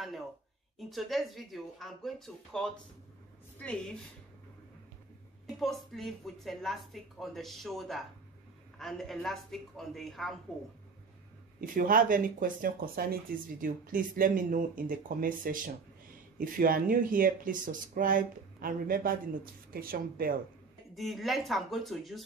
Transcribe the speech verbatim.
Channel. In today's video, I'm going to cut sleeve, simple sleeve with elastic on the shoulder and elastic on the armhole. If you have any question concerning this video, please let me know in the comment section. If you are new here, please subscribe and remember the notification bell. The length I'm going to use